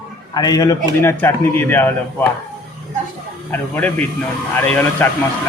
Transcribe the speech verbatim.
আর এই হলো পুদিনার চাটনি দিয়ে দেওয়া হলো, বাহ। আর উপরে বিট নুন, আর এই হলো চাট মশলা।